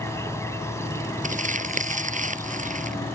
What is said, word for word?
(no speech)